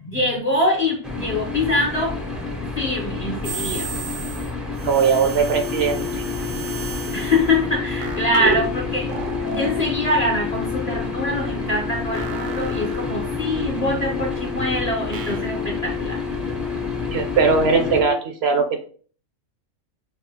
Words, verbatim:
Llegó y llegó pisando firme enseguida. No voy a volver presidente. Claro, porque enseguida gana con su ternura, nos encanta a todo el mundo y es como, sí, voten por Chimuelo, entonces es espectacular. Yo espero ver ese gato y sea lo que